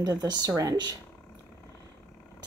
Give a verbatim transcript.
End of the syringe